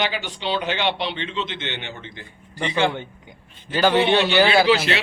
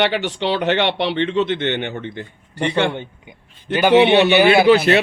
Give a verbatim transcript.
ਤੱਕ ਡਿਸਕਾਊਂਟ ਹੈਗਾ ਆਪਾਂ ਵੀਡੀਓ ਤੇ ਦੇ ਦਿੰਦੇ ਆ ਥੋੜੀ ਤੇ ਠੀਕ ਆ ਬਾਈ ਜਿਹੜਾ ਵੀਡੀਓ ਸ਼ੇਅਰ